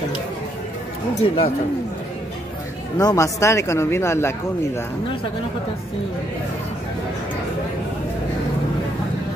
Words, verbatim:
Un gelato. No, más tarde cuando vino a la comida. No, saca una foto así.